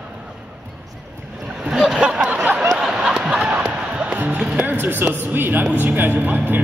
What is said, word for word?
Your parents are so sweet. I wish you guys were my parents.